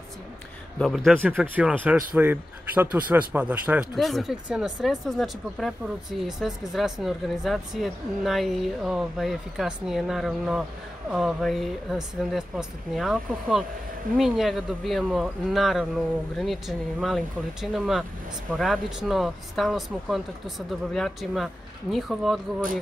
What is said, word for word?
Dobro, dezinfekciona sredstva i šta tu sve spada? Šta je tu sve? Dezinfekciona sredstva, znači po preporuci Svetske zdravstvene organizacije najefikasnije je naravno sedamdeset posto alkohol. Mi njega dobijamo naravno u ograničenim i malim količinama, sporadično, stalno smo u kontaktu sa dobavljačima, njihov odgovor je